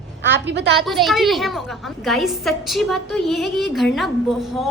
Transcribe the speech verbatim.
आप ही बता तो रही थी। गाइस सच्ची बात तो ये है कि ये घर ना बहुत